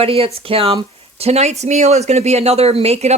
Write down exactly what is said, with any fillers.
It's Kim. Tonight's meal is going to be another make it up